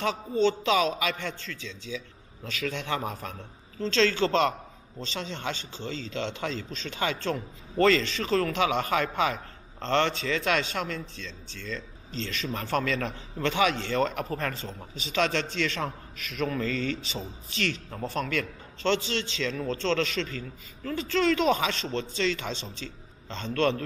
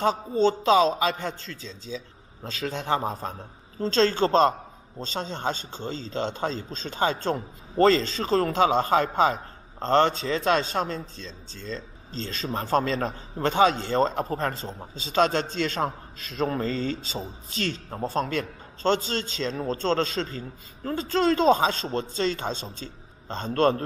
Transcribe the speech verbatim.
他过到 iPad 去剪接，那实在太麻烦了。用这一个吧，我相信还是可以的，它也不是太重。我也试过用它来嗨派，而且在上面剪接也是蛮方便的，因为它也有 Apple Pencil 嘛，就是大家街上始终没手机那么方便。所以之前我做的视频用的最多还是我这一台手机，很多人都